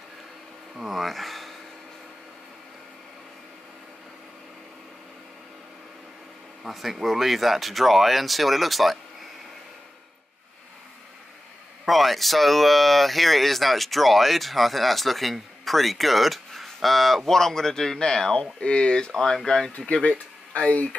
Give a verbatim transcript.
Alright. I think we'll leave that to dry and see what it looks like. Right, so uh, here it is now, it's dried. I think that's looking pretty good. Uh, what I'm going to do now is I'm going to give it a